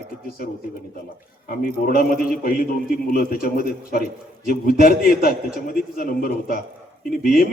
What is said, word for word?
Sir होते गणिताला. आम्ही बोर्डामध्ये जे पहिली दोन तीन मुलं त्याच्यामध्ये सॉरी जे विद्यार्थी येतात त्याच्यामध्ये तिचा नंबर होता. तिने बीएम